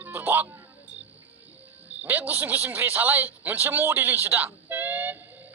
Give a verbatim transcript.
बुरबक बे गुसुं गुसुं ड्रेसालाय मोनसे मडेलिंसो दा